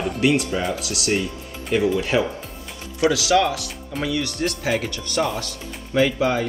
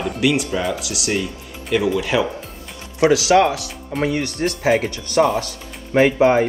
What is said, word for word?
the bean sprouts to see if it would help. For the sauce, I'm gonna use this package of sauce made by